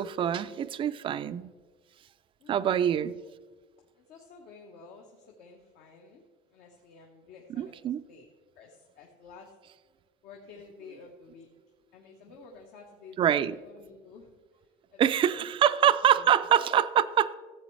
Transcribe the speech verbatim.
So far, it's been fine. How about you? It's also going well. It's also going fine. Honestly, I'm really excited for Okay. today because that's the last working day of the week. I mean, some people work on Saturdays, but I Right. don't know. I don't know.